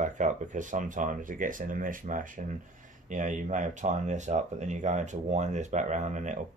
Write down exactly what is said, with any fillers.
back up, because sometimes it gets in a mishmash and you know you may have timed this up, but then you go into wind this back round and it'll